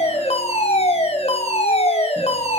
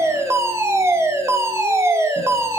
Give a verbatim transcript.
(no speech)